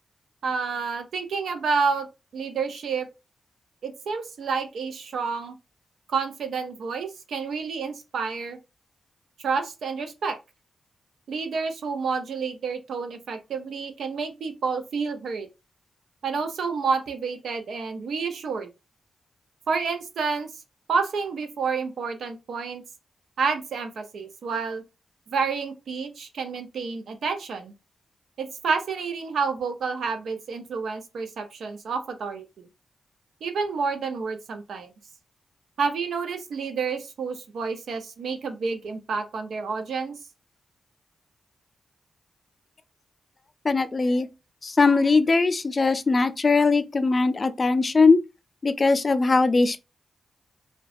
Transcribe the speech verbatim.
Uh, thinking about leadership, it seems like a strong, confident voice can really inspire trust and respect. Leaders who modulate their tone effectively can make people feel heard and also motivated and reassured. For instance, pausing before important points adds emphasis, while varying pitch can maintain attention. It's fascinating how vocal habits influence perceptions of authority, even more than words sometimes. Have you noticed leaders whose voices make a big impact on their audience? Definitely, some leaders just naturally command attention because of how they